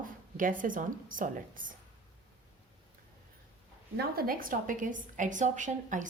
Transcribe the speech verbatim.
gases on solids. Now the next topic is adsorption,